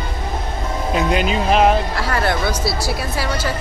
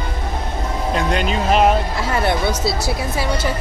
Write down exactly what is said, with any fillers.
And then you had? I had a roasted chicken sandwich, I think.